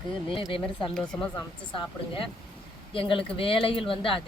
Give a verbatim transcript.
இதே மாதிரி சந்தோஷமாக சமைச்சு சாப்பிடுங்க. எங்களுக்கு வேலைகள் வந்து